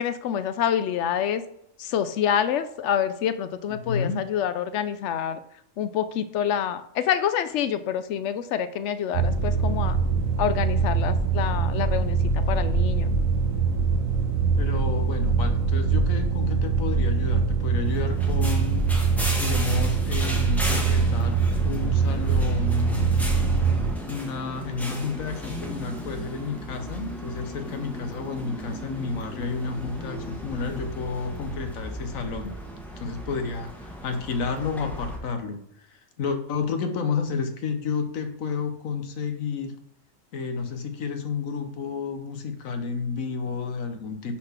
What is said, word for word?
tienes como esas habilidades sociales, a ver si de pronto tú me podías Ujú. ayudar a organizar un poquito la... Es algo sencillo, pero sí me gustaría que me ayudaras pues como a, a organizar las, la, la reunioncita para el niño. Pero bueno, vale, entonces yo qué, con qué te podría ayudar? Te podría ayudar con, digamos, en concretar un salón, una, en una junta de acción comunal, puede ser en mi casa, puede ser cerca de mi casa o en mi casa, en mi barrio hay una junta de acción comunal, yo puedo concretar ese salón. Entonces podría alquilarlo o apartarlo. Lo otro que podemos hacer es que yo te puedo conseguir, eh, no sé si quieres un grupo musical en vivo de algún tipo